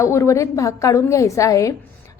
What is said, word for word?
उर्वरित भाग काढून घ्यायचा आहे।